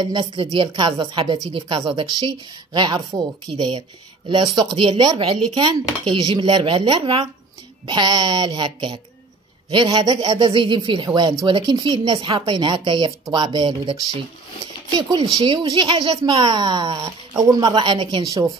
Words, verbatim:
الناس ديال كازا صحاباتي اللي في كازا داكشي غيعرفوه كي داير. السوق ديال الاربعاء اللي كان كيجي من الاربعاء للاربعاء بحال هكاك، غير هذاك هذا زايدين فيه الحوانت، ولكن فيه الناس حاطين هكايا في الطوابل وداكشي، فيه كل شيء وشي حاجات ما اول مره انا كنشوف.